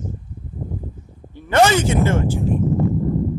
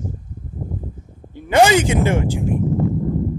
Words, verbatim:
You know you can do it, Judy.